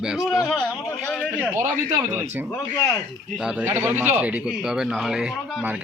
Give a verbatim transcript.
ব্যস্ত, তাড়াতাড়ি মাছ রেডি করতে হবে, নাহলে মার্কেট